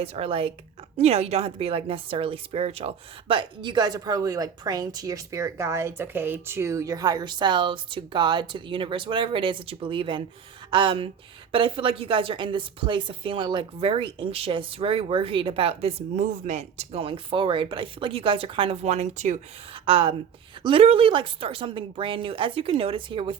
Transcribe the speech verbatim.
are like, you know, you don't have to be like necessarily spiritual, but you guys are probably like praying to your spirit guides, okay, to your higher selves, to God, to the universe, whatever it is that you believe in. Um, but I feel like you guys are in this place of feeling like very anxious, very worried about this movement going forward. But I feel like you guys are kind of wanting to um, literally like start something brand new. As you can notice here with